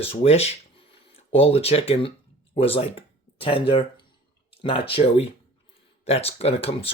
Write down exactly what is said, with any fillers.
Swish. All the chicken was like tender, not chewy. That's going to come